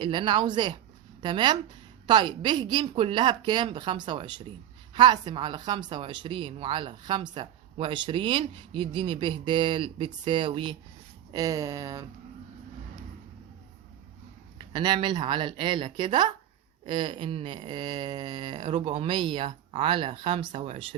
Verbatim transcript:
اللي انا عاوزاها. تمام. طيب ب ج كلها بكام؟ بخمسة وعشرين. هقسم على خمسة وعشرين وعلى خمسة وعشرين يديني ب د بتساوي آه هنعملها على الآلة كده آه ان آه ربعمية على خمسة وعشرين